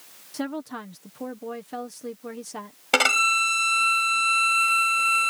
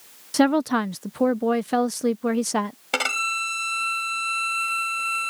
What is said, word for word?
Several times the poor boy fell asleep where he sat.